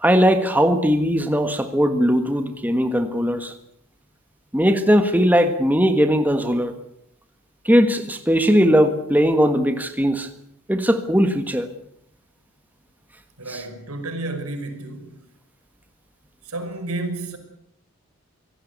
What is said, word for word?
I like how T Vs now support Bluetooth gaming controllers. Makes them feel like mini gaming controller. Kids especially love playing on the big screens. It's a cool feature. Right, totally agree with you. Some games